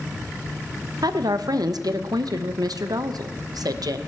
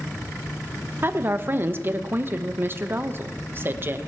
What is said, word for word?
"How did our friends get acquainted with Mister Dalzell?" said Jay.